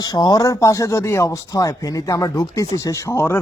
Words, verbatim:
শহরের পাশে যদি এই অবস্থা হয়, ফেনীতে আমরা ঢুকতেছি সেই শহরের